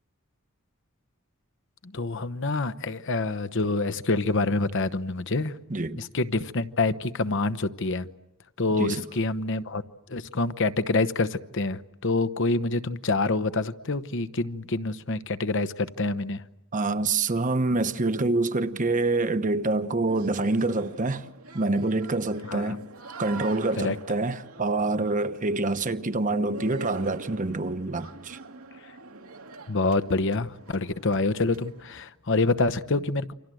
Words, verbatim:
तो हम ना ए- अ, जो एसक्यूएल के बारे में बताया तुमने मुझे, जी। इसके डिफरेंट टाइप की कमांड्स होती है। तो जी सर। इसकी हमने बहुत इसको हम कैटेगराइज कर सकते हैं। तो कोई मुझे तुम चार वो बता सकते हो कि किन किन उसमें कैटेगराइज करते हैं हम इन्हें। आ, सो हम एसक्यूएल का यूज़ करके डेटा को डिफाइन कर सकते हैं, मैनिपुलेट कर सकते हैं, हाँ। कंट्रोल कर सकते करेक्ट। हैं। और एक लास्ट टाइप की कमांड होती है ट्रांजैक्शन कंट्रोल लैंग्वेज। बहुत बढ़िया। पढ़ के तो आए हो, चलो तुम। और ये बता सकते हो कि मेरे को